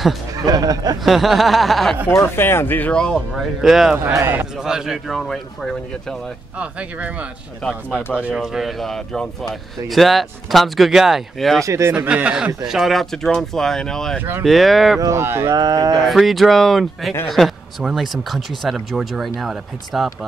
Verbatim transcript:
Like four fans. These are all of them right here. Yeah. Right. You'll have a new drone waiting for you when you get to L A. Oh, thank you very much. I talked to my buddy over at uh, Dronefly. See that? Tom's a good guy. Yeah. Appreciate the interview and everything. Shout out to Dronefly in L A. Dronefly. Yeah. Dronefly. Free drone. Thank you. So we're in like some countryside of Georgia right now at a pit stop. Uh,